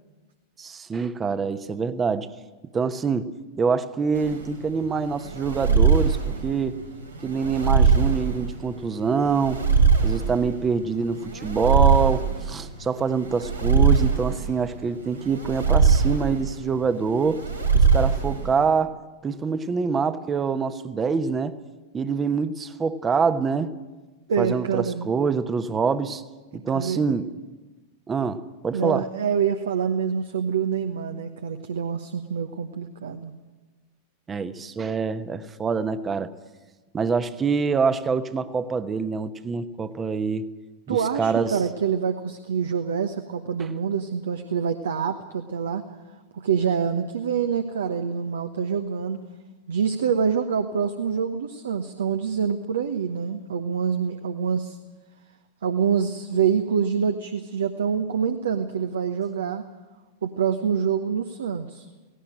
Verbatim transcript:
Sim, cara, isso é verdade. Então, assim, eu acho que ele tem que animar aí nossos jogadores, porque que nem Neymar Júnior aí vem de contusão, às vezes tá meio perdido aí no futebol, só fazendo outras coisas. Então, assim, eu acho que ele tem que pôr pra cima aí desse jogador, os caras focar, principalmente o Neymar, porque é o nosso dez, né? E ele vem muito desfocado, né? É, Fazendo outras cara. coisas, outros hobbies. Então, assim, ah, pode Não, falar. é, eu ia falar mesmo sobre o Neymar, né, cara? Que ele é um assunto meio complicado. É, isso é, é foda, né, cara? Mas eu acho que eu acho que é a última Copa dele, né? A última Copa aí Tu dos acha, cara, caras. que ele vai conseguir jogar essa Copa do Mundo, assim? Tu acha que ele vai estar apto até lá? Porque já é ano que vem, né, cara? Ele mal tá jogando. Diz que ele vai jogar o próximo jogo do Santos. Estão dizendo por aí, né? Algumas, mi- algumas, alguns veículos de notícias já estão comentando que ele vai jogar o próximo jogo no Santos.